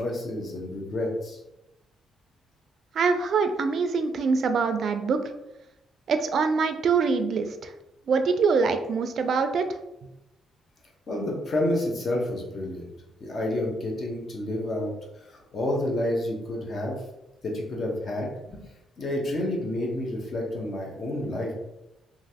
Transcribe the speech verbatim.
choices and regrets. I've heard amazing things about that book. It's on my to read list. What did you like most about it? Well, the premise itself was brilliant. The idea of getting to live out all the lives you could have, that you could have had, yeah, it really made me reflect on my own life.